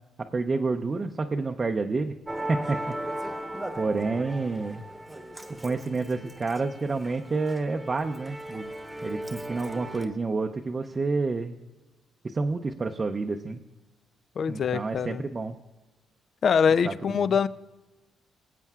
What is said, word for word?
a perder gordura, só que ele não perde a dele. Porém, o conhecimento desses caras geralmente é, é válido, né? Eles te ensinam alguma coisinha ou outra que você... que são úteis para a sua vida, assim. Pois é, Então é cara. sempre bom Cara, e escutar tipo, tudo isso. mudando